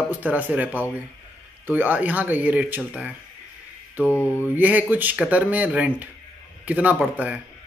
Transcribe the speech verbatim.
उस तरह से रह पाओगे। तो यहाँ का ये रेट चलता है। तो ये है कुछ कतर में रेंट कितना पड़ता है।